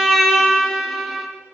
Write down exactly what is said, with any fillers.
(no speech)